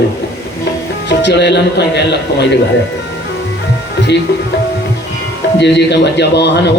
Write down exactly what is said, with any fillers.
चिळायला पाणी लागतो माझ्या घरात. ठीक, जे जे काय जबान